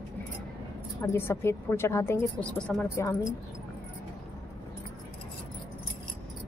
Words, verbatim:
और ये सफ़ेद फूल चढ़ा देंगे पुष्प समर्पयामि।